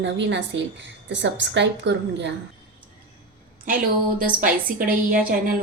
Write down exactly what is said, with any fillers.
नवीन असेल तर सबस्क्राईब करून घ्या. हॅलो, द स्पायसी कढई या चॅनल